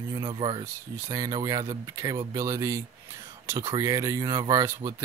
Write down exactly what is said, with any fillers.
universe. You're saying that we have the capability to create a universe within